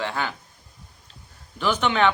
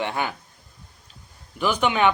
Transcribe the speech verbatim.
है। दोस्तों मैं आप